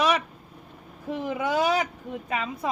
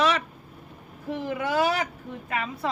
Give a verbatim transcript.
เลิศคือเลิศคือจำส